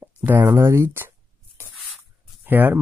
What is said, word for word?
the another is here